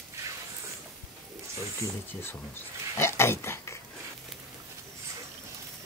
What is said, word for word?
Oj, tyle cię są. Ej, tak.